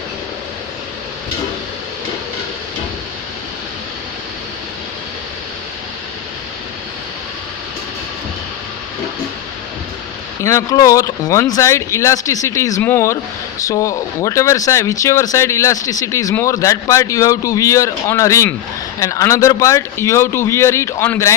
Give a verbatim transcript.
In a cloth, one side elasticity is more, so whatever side, whichever side elasticity is more, that part you have to wear on a ring, and another part you have to wear it on grind.